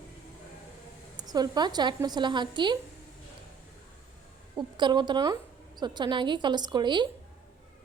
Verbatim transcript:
ಸ್ವಲ್ಪ ಚಾಟ್ ಮಸಾಲ ಹಾಕಿ ಉಪ್ಪು ಕರಗೋ ಥರ ಸೊ ಚೆನ್ನಾಗಿ ಕಲಿಸ್ಕೊಳ್ಳಿ.